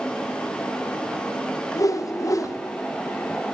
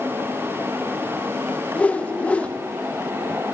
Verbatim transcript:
(no speech)